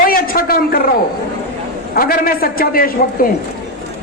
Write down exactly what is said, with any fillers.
कोई अच्छा काम कर रहा हो, अगर मैं सच्चा देशभक्त हूं